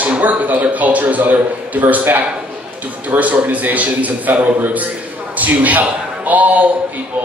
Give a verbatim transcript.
work with other cultures, other diverse back, diverse organizations and federal groups to help all people